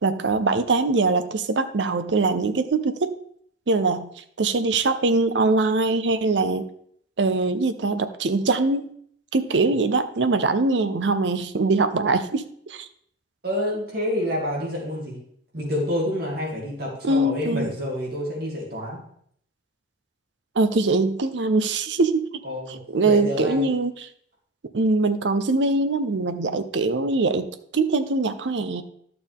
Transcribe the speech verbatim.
là cỡ bảy tám giờ là tôi sẽ bắt đầu tôi làm những cái thứ tôi thích, như là tôi sẽ đi shopping online hay là uh, gì ta đọc truyện tranh kiểu kiểu vậy đó, nếu mà rảnh nha, không thì đi học bài. Ờ, thế thì là bà đi dạy môn gì? Bình thường tôi cũng là hay phải đi tập, sau đó đến bảy giờ thì tôi sẽ đi dạy toán. Ờ, tôi dạy tiếng Anh. Ồ, vậy kiểu anh... như mình còn sinh viên đó, mình mình dạy kiểu như vậy kiếm thêm thu nhập thôi à.